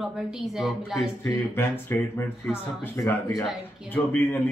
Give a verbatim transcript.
properties है, bank statement, हाँ, सब कुछ लगा दिया जो अभी